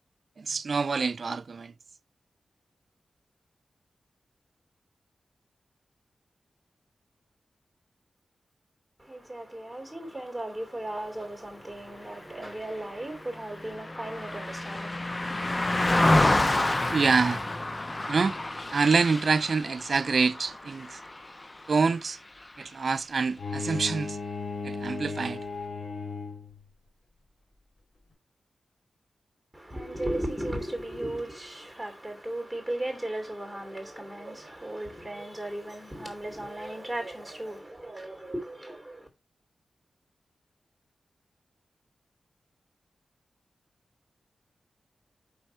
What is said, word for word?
and snowball into arguments. Exactly. I've seen friends argue for hours over something that in real life would have been a five minute understanding. Yeah, you know, online interaction exaggerates things, tones get lost, and assumptions get amplified. And jealousy seems to be a huge factor too. People get jealous over harmless comments, old friends, or even harmless online interactions too.